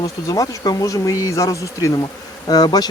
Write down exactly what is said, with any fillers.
У нас тут за маточкою, може ми її зараз зустрінемо. Бачите,